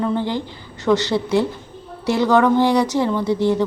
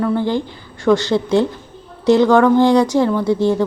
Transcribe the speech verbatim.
অনুযায়ী সর্ষের তেল তেল গরম হয়ে গেছে, এর মধ্যে দিয়ে দেবো